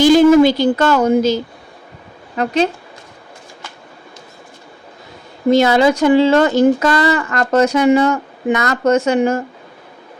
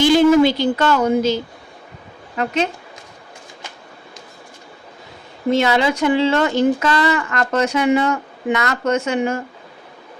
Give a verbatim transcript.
Feeling మీకు ఇంకా ఉంది. ఓకే, మీ ఆలోచనలో ఇంకా ఆ పర్సన్ నా పర్సన్